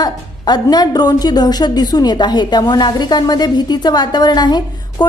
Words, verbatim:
अज्ञात ड्रोनची दहशत दिसून येत आहे, त्यामुळे नागरिकांमध्ये भीतीचं वातावरण आहे.